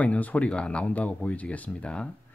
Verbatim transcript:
있는 소리가 나온다고 보여지겠습니다.